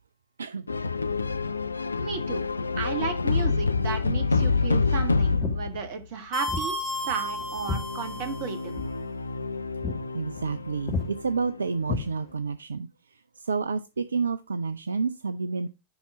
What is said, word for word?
Me too. I like music that makes you feel something, whether it's happy, sad, or contemplative. Exactly. It's about the emotional connection. So, uh, speaking of connections, have you been